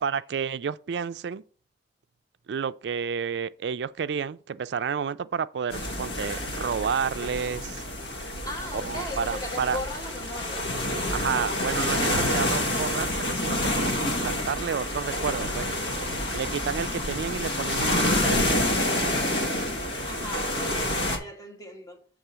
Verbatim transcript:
para que ellos piensen lo que ellos querían que empezara en el momento para poder, suponte, robarles Ah, o ok, o para, sea que te para, borran la memoria. ajá, bueno, no es que sea borrárselo, sino que implantarle otros recuerdos, pues. Le quitan el que tenían y le ponen uno diferente. Ajá, ya, ya te entiendo.